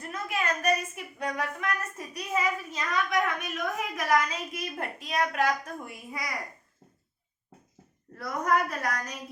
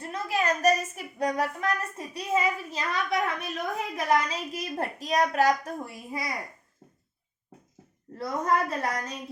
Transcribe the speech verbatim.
दिनों के अंदर इसकी वर्तमान स्थिति है। फिर यहाँ पर हमें लोहे गलाने की भट्टियां प्राप्त हुई हैं, लोहा गलाने की